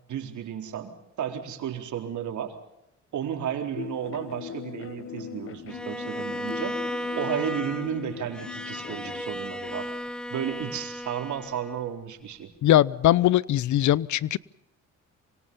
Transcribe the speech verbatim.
düz bir insan. Sadece psikolojik sorunları var. Onun hayal ürünü olan başka bir Elliot'ı izliyoruz biz dört sezon boyunca. O hayal ürününün de kendi psikolojik sorunları var. Böyle iç sarmal sarmal olmuş bir şey. Ya ben bunu izleyeceğim çünkü